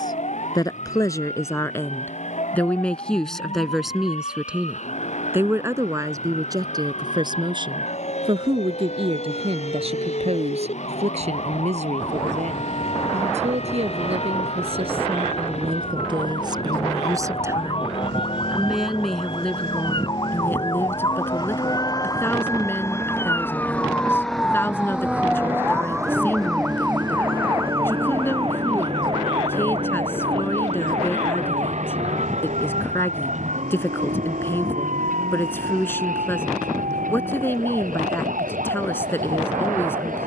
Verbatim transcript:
that pleasure is our end, though we make use of diverse means to attain it. They would otherwise be rejected at the first motion, for who would give ear to him that should propose affliction and misery for his end? The utility of living consists not in the length of days, but in the use of time. A man may have lived long, and yet lived but a little. A thousand men, a thousand animals, a thousand other creatures die at the same moment that he died. Jucundum cruum, quietas florida de argument. It is craggy, difficult, and painful, but its fruition pleasant. What do they mean by that but to tell us that it is always unpleasant?